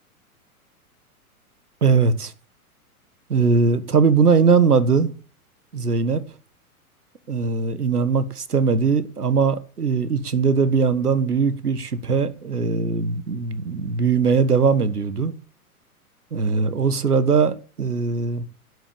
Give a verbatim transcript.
Evet. Ee, tabii buna inanmadı Zeynep. Ee, inanmak istemedi ama e, içinde de bir yandan büyük bir şüphe e, büyümeye devam ediyordu. Ee, o sırada e,